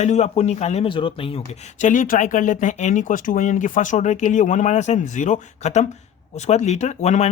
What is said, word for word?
Value आपको निकालने में जरूरत नहीं होगी। चलिए ट्राई कर लेते हैं। एन इक्वल टू वन यानी कि फर्स्ट ऑर्डर के लिए वन माइनस एन जीरो, खत्म। उसके बाद लीटर वन माइनस